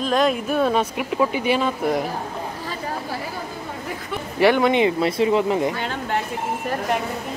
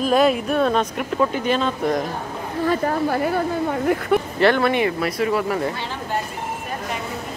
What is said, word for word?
ಇಲ್ಲ ಇದು ನಾ ಸ್ಕ್ರಿಪ್ಟ್ ಕೊಟ್ಟಿದ್ದು ಏನಾಯ್ತು? ಮನೆಗೆ ಹೋದ್ಮೇಲೆ ಮಾಡಬೇಕು. ಎಲ್ಲಿ ಮನೆ? ಮೈಸೂರಿಗೆ ಹೋದ್ಮೇಲೆ?